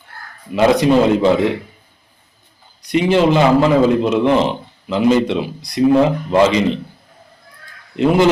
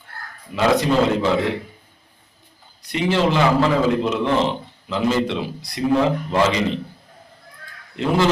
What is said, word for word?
நரசிம்ம வழிபாடு. சிங்கம் உள்ள அம்மனை வழிபடுறதும் நன்மை தரும். சிம்ம வாகினி. இவங்கள